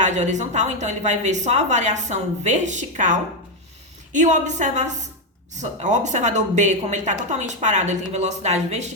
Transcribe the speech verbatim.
horizontal, então ele vai ver só a variação vertical. E o, observa o observador B, como ele está totalmente parado, ele tem velocidade vertical.